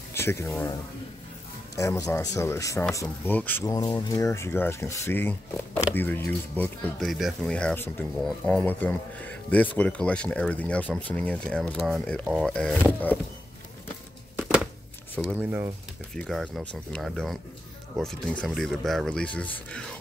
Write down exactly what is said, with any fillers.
Chicken Run. Amazon sellers found some books going on here. As you guys can see, these are used books, but they definitely have something going on with them. This, with a collection of everything else I'm sending into Amazon, it all adds up. So let me know if you guys know something I don't, or if you think some of these are bad releases,